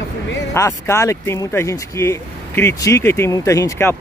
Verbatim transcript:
As calhas que tem muita gente que critica e tem muita gente que apoia.